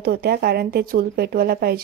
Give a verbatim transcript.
होत्या कारण ते चूल पेटवायला पाहिजे